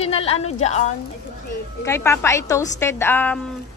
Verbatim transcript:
Ano dyan? Kay Papa ay toasted um